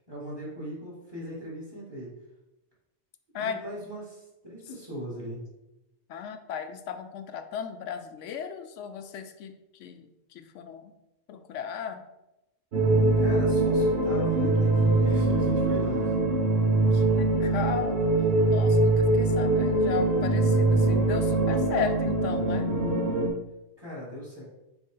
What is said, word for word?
Eu mandei o currículo, fiz a entrevista e entrei. E Ah, mais umas três pessoas ali. ah, tá. Eles estavam contratando brasileiros ou vocês que, que, que foram procurar? Cara, só soltaram no LinkedIn, a gente foi lá. Que legal. Nossa, nunca fiquei sabendo de algo parecido assim. Deu super certo então, né? Cara, deu certo.